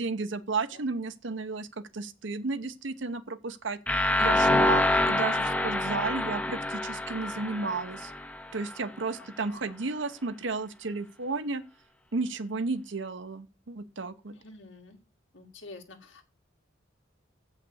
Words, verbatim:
деньги заплачены, мне становилось как-то стыдно действительно пропускать. Я шла, и даже в спортзале я практически не занималась. То есть я просто там ходила, смотрела в телефоне, ничего не делала. Вот так вот. Мгм. Интересно.